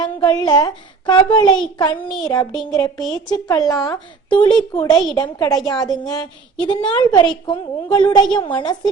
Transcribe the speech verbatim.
கவலை கண்ணீர் அப்படிங்கிற பேச்சுக்கெல்லாம் துளி கூட இடம் கிடையாதுங்க. இது நாள் வரைக்கும் உங்களுடைய மனசில்